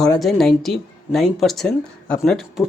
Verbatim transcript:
ধরা যায় ninety nine percent আপনার